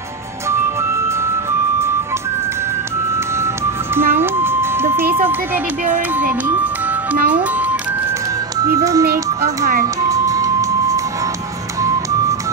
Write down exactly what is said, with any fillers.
Now the face of the teddy bear is ready. Now we will make a heart.